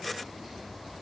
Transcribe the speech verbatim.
(no speech)